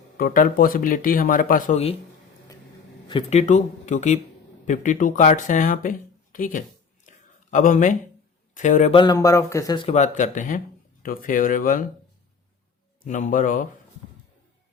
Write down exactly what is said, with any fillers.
Total possibility हमारे पास होगी बावन, क्योंककि बावन कार्ड्स हैं यहाँ पे, ठीक है। अब हमें फेवरेबल नंबर ऑफ केसेस की बात करते हैं। तो फेवरेबल नंबर ऑफ